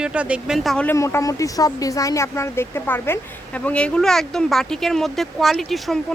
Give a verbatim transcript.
ভিডিওটা দেখবেন তাহলে মোটামুটি সব ডিজাইনে আপনারা দেখতে পারবেন এবং এগুলো একদম বাটিকের মধ্যে কোয়ালিটি সম্পন্ন